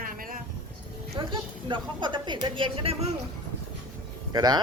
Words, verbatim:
ไหมล่ะก็เดี๋ยวเขากดจะปิดจะเย็นก็ได้มึงก็ได้